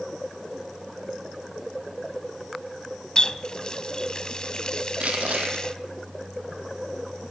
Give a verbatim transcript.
(no speech)